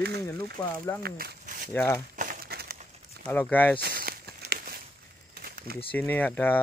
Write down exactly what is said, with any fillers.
Ini jangan lupa ulang. Ya. Halo guys. Di sini ada